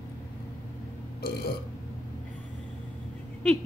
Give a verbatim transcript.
Uh.